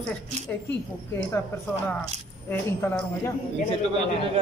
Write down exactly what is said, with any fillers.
equipos que estas personas eh, instalaron allá.